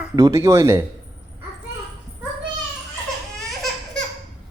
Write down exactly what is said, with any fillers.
ഡ്യൂട്ടിക്ക് പോയില്ലേ?